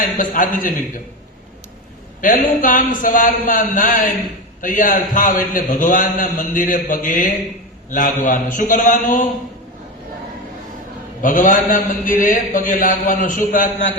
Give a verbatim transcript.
બસ આ નીચે મૂકી દો. પહેલું કામ સવારમાં નાઈ તૈયાર થાવ એટલે ભગવાનના મંદિરે પગે લાગવાનું. શું કરવાનું? ભગવાનના મંદિરે પગે લાગવાનું. શું પ્રાર્થના